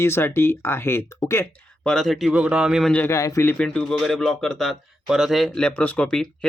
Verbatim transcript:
साठी आहेत. ओके, परत हे ट्युबोग्नॉमी म्हणजे काय, फिलिपिन ट्यूब वगैरे ब्लॉक करतात. परत हे लेप्रोस्कोपी, हे